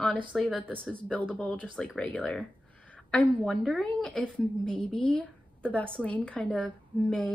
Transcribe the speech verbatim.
honestly that this is buildable just like regular. I'm wondering if maybe the Vaseline kind of may